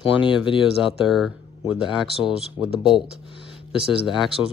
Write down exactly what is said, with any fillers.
plenty of videos out there with the axles with the bolt. This is the axles